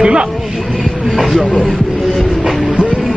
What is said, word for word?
Gila.